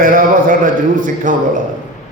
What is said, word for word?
ਪਹਿਰਾਵਾ ਸਾਡਾ ਜ਼ਰੂਰ ਸਿੱਖਾਂ ਵਾਲਾ।